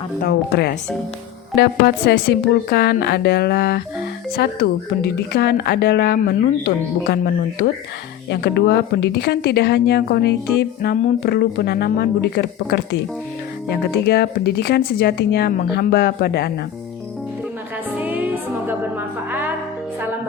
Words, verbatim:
atau kreasi. Dapat saya simpulkan adalah satu, pendidikan adalah menuntun bukan menuntut. Yang kedua, pendidikan tidak hanya kognitif namun perlu penanaman budi pekerti. Yang ketiga, pendidikan sejatinya menghamba pada anak. Terima kasih, semoga bermanfaat. Salam